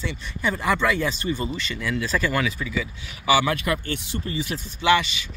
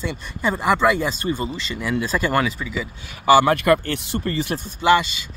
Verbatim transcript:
Same. Yeah, but Abra, yes, to evolution, and the second one is pretty good. Uh, Magikarp is super useless for Splash.